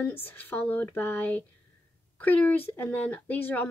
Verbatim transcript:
followed by critters, and then these are all